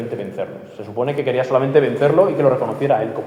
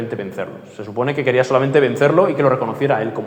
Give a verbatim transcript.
vencerlo. Se supone que quería solamente vencerlo y que lo reconociera él como